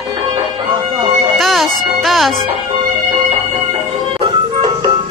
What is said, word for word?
Tas, tas.